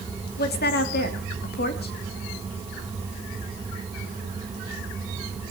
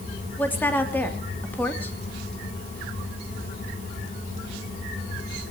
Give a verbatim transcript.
What's that out there? A porch?